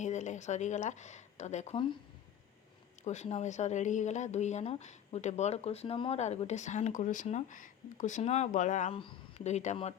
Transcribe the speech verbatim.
देले सरीगला। तो देखुन कृष्ण बेश रेडी हो गला दुई जन, गोटे बड़ कृष्ण मोर और गोटे सान कृष्ण कृष्ण बलराम दुईटा मोर